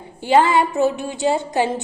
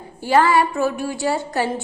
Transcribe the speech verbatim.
या है producer consumer